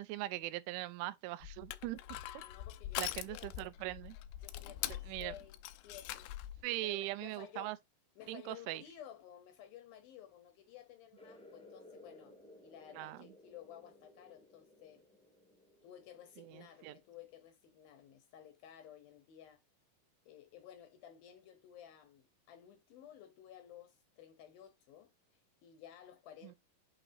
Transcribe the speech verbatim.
Encima que quería tener más te vas a sorprender. La gente se sorprende. Mira. Sí, a mí me gustaban cinco o seis. Me falló el marido, pues no quería tener más, pues entonces, bueno, y la verdad ah. es que el kilo de guagua está caro, entonces tuve que resignarme, sí, tuve que resignarme, sale caro hoy en día. Eh, eh, bueno, y también yo tuve a, al último, lo tuve a los treinta y ocho y ya a los cuarenta.